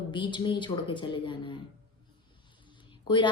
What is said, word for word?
बीच में ही छोड़ के चले जाना है। कोई